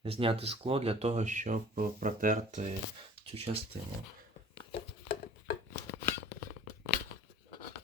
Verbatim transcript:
зняти скло для того, щоб протерти цю частину.